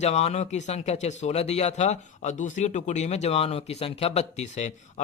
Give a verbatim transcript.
जवानों की संख्या सोलह दिया था और दूसरी टुकड़ी में जवानों की संख्या बत्तीस है।